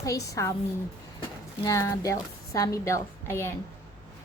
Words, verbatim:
kay Sammy na belt. Sammy belt. Ayan.